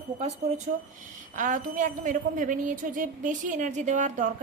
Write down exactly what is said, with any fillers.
focus করেছো, তুমি একদম এরকম ভেবে নিয়েছো যে বেশি এনার্জি দেওয়ার দরকার